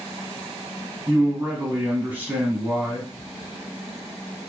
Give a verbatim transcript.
You will readily understand why.